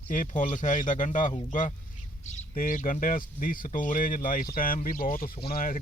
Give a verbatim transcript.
ਇਹ full size ਦਾ ਗੰਢਾ ਹੋਊਗਾ ਤੇ ਗੰਢਿਆਂ ਦੀ ਸਟੋਰੇਜ ਲਾਈਫ ਟਾਈਮ ਵੀ ਬਹੁਤ ਸੋਹਣਾ ਹੈ।